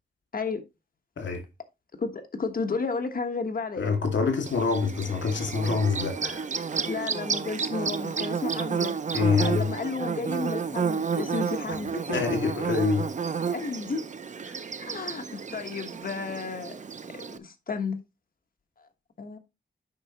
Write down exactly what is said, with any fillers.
ايوه. ايوه. كنت كنت بتقولي هقول لك حاجه غريبه على آه، ايه؟ كنت هقول لك اسمه رامز بس ما كانش اسمه رامز، لا. لا لا، ما كانش اسمه رامز، كان اسمه حسن. أمم. لما قال له جاي من اسم في حمزه. ايوه ايوه. طيب، آه، استنى.